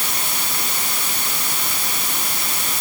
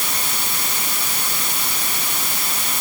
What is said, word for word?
(no speech)